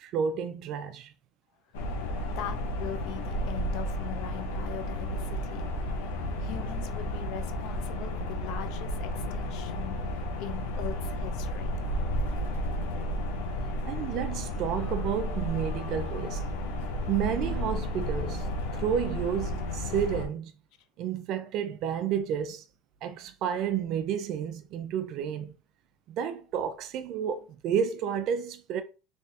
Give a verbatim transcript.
floating trash. That will be the end of marine biodiversity. Humans would be responsible for the largest extinction in Earth's history. And let's talk about medical waste. Many hospitals throw used syringe, infected bandages, expired medicines into drain. That toxic wa- wastewater spread